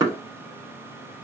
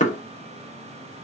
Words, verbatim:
(no speech)